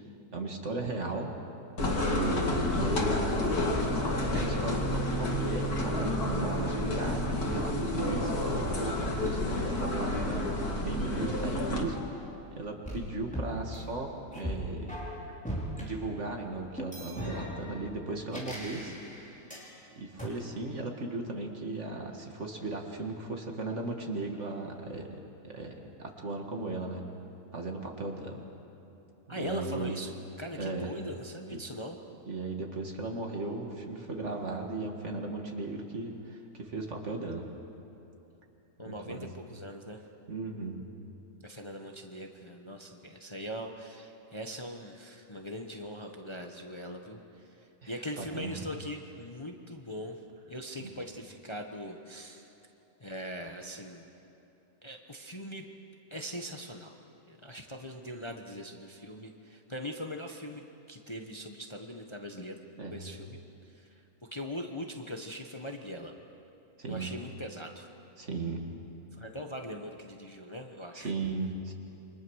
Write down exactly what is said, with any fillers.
É uma história real. Ela pediu para só é, divulgarem, né, o que ela estava relatando ali depois que ela morresse. E foi assim, e ela pediu também que a, se fosse virar filme, que fosse a Fernanda Montenegro a, é, é, atuando como ela, né? Fazendo o papel dela. Ah, ela falou isso? Cara, que é, doida, não sabia disso não. E aí depois que ela morreu, o filme foi gravado e é a Fernanda Montenegro que, que fez o papel dela. Com noventa e poucos anos, né? Uhum. A Fernanda Montenegro, nossa, essa aí é, essa é um, uma grande honra pro Brasil, ela, viu? E aquele tá filme bom. Ainda estou aqui. Muito bom. Eu sei que pode ter ficado é, assim, é, o filme é sensacional. Acho que talvez não tenha nada a dizer sobre o filme. Para mim foi o melhor filme que teve sobre ditadura militar brasileira, é. Esse filme. Porque o, o último que eu assisti foi Marighella. Sim. Eu achei muito pesado. Sim. Foi até o Wagner Moura que dirigiu, né? Eu acho. Sim.